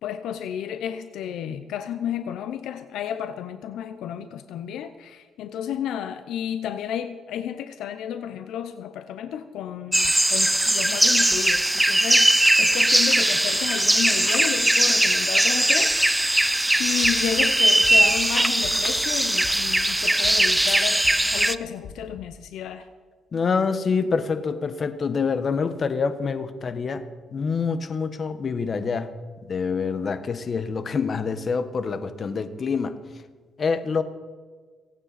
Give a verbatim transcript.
puedes conseguir este, casas más económicas, hay apartamentos más económicos también. Entonces nada, y también hay, hay gente que está vendiendo, por ejemplo, sus apartamentos con, con los muebles incluidos. Entonces es cuestión de que te acerques a algún inmobiliario, yo te puedo recomendar dos o tres, y ellos te, te dan un margen de precio y, y, y te pueden evitar algo que se ajuste a tus necesidades. No, sí, perfecto, perfecto. De verdad me gustaría, me gustaría mucho, mucho vivir allá. De verdad que sí es lo que más deseo por la cuestión del clima. Eh, lo